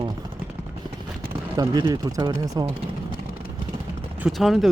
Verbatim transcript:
일단 미리 도착을 해서 주차하는데